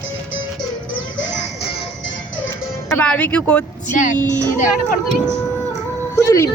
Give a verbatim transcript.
Barbecue করছি।